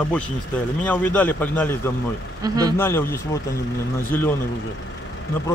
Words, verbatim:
На обочине стояли. Меня увидали, погнали за мной. Угу. Догнали, здесь вот они, на зеленый уже. Напротив